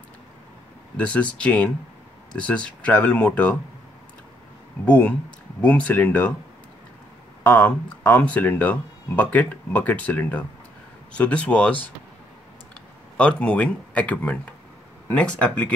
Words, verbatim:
this is chain, this is travel motor, boom, boom cylinder, arm, arm cylinder, bucket, bucket cylinder. So this was earth moving equipment. Next application